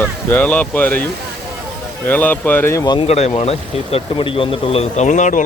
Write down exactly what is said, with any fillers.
വേളാപ്പാരയും വേളാപ്പാരയും വങ്കടയുമാണ് ഈ തട്ടുമടിക്ക് വന്നിട്ടുള്ളത്. തമിഴ്നാട്